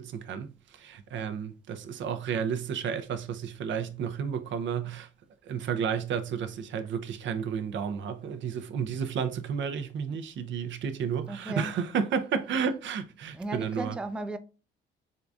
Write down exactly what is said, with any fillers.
unterstützen kann. Ähm, das ist auch realistischer etwas, was ich vielleicht noch hinbekomme, im Vergleich dazu, dass ich halt wirklich keinen grünen Daumen habe. Diese, um diese Pflanze kümmere ich mich nicht, die steht hier nur. Okay. Ich ja, bin die könnte nur, auch mal wieder